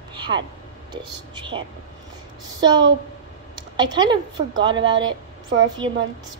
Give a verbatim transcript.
had this channel. So I kind of forgot about it for a few months,